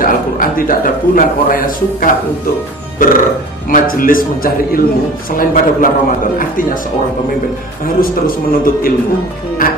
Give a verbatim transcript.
Al-Quran tidak ada bulan orang yang suka untuk bermajelis mencari ilmu selain pada bulan Ramadan. Artinya seorang pemimpin harus terus menuntut ilmu.